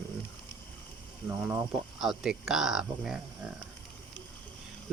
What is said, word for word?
น้องๆพวกอัลเทก้าพวกนี้